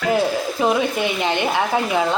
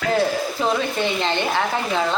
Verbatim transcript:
ചോറ് വെച്ച് കഴിഞ്ഞാൽ ആ കഞ്ഞിവെള്ളം